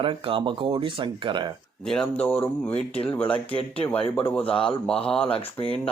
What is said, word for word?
காமகோடி சங்கர. தினந்தோறும் வீட்டில் விளக்கேற்றி வழிபடுவதால் மகாலட்சுமியின்